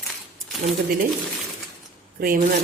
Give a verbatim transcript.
നമുക്കിതിൽ ക്രീം